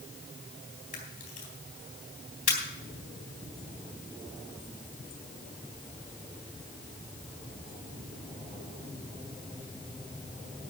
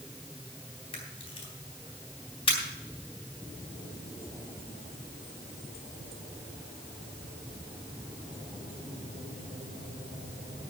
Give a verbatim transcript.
(no speech)